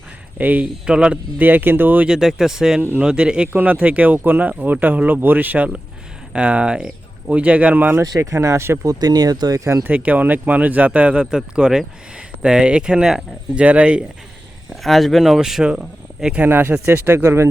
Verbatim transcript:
এই ট্রলার দিয়ে কিন্তু ওই যে দেখতেছেন নদীর এক কোণা থেকে ও কোণা, ওটা হলো বরিশাল। ওই জায়গার মানুষ এখানে আসে প্রতিনিয়ত, এখান থেকে অনেক মানুষ যাতায়াত করে। তাই এখানে যারাই আসবেন অবশ্য এখানে আসার চেষ্টা করবেন।